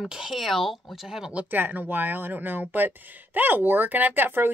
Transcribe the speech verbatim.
kale, which I haven't looked at in a while. I don't know, but that'll work. And I've got frozen